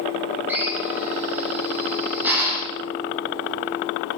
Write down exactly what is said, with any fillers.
(no speech)